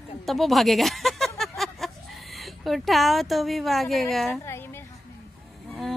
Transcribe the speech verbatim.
तब वो भागेगा। उठाओ तो भी भागेगा।